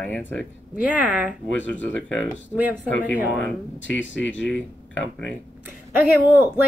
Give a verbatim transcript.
Niantic. Yeah. Wizards of the Coast. We have so Pokemon, many of them. T C G Company. Okay, well, like.